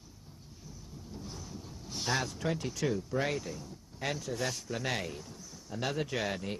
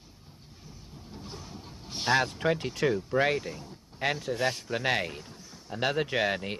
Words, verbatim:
As twenty-two, Braiding, enters Esplanade, another journey